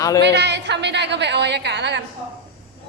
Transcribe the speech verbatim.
เอาเลยไม่ได้ถ้าไม่ได้ก็ไปเอาอายการแล้วกัน